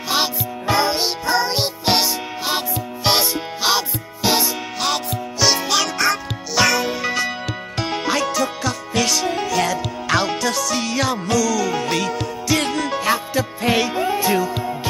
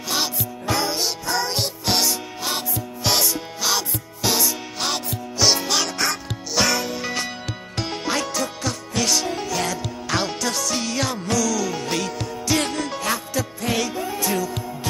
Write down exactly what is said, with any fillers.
heads, roly-poly fish heads, fish heads, fish heads, eat them up, yum. I took a fish head out to see a movie, didn't have to pay to